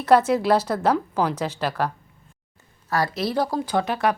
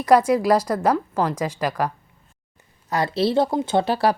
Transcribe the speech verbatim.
কাচের গ্লাসটার দাম পঞ্চাশ টাকা। আর এই রকম ছটা কাপ